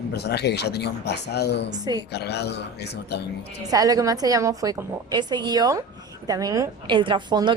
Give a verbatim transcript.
Un personaje que ya tenía un pasado sí. cargado, eso también me gustó. O sea, lo que más te llamó fue como ese guión y también el trasfondo